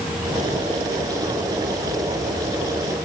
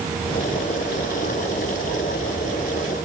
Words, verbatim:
(no speech)